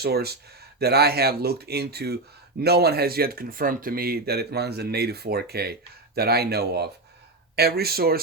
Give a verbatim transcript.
source that I have looked into, no one has yet confirmed to me that it runs in native four K that I know of. Every source